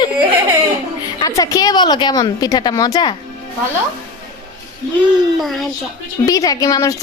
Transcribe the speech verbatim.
আচ্ছা খেয়ে বলো কেমন পিঠাটা মজা? ভালো পিঠা কি মানুষ